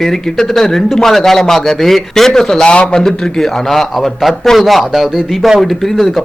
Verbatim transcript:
பேரு கிட்டத்தட்ட ரெண்டு மாத காலமாகவே பேப்பர்ஸ் எல்லாம் வந்துட்டு இருக்கு. ஆனா அவர் தற்போதுதான், அதாவது தீபாவளி பிரிந்ததுக்கு